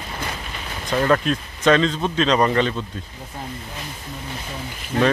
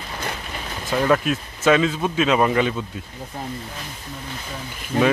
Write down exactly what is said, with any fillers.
আচ্ছা, এটা কি চাইনিজ বুদ্ধি না বাঙালি বুদ্ধি?